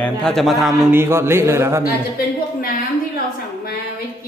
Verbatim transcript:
ถ้าจะมาทำตรงนี้ก็เละเลยนะครับอาจจะเป็นพวกน้ำที่เราสั่งมาไว้